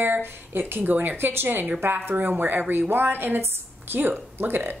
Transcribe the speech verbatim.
It can go in your kitchen, in your bathroom, wherever you want, and it's cute. Look at it.